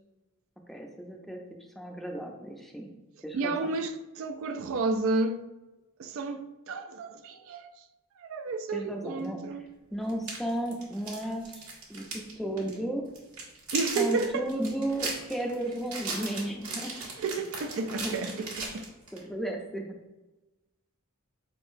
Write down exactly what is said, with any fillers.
Ok, essas até tipo, são agradáveis, sim, tens E há razão. umas que são cor-de-rosa, são tão fofinhas. A ver se eu Tens razão, não, encontro. não são más de todo, contudo, quero as longinhas. Se pudesse.